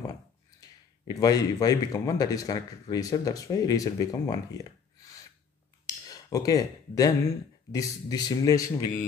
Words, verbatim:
one. It y, y become one, that is connected to reset, that's why reset become one here. Okay, then this, this simulation will